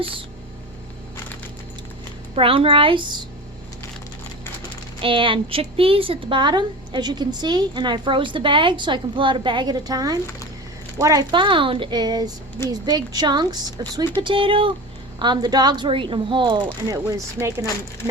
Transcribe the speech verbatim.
brown rice, and chickpeas at the bottom, as you can see, and I froze the bag so I can pull out a bag at a time. What I found is these big chunks of sweet potato. Um, the dogs were eating them whole, and it was making them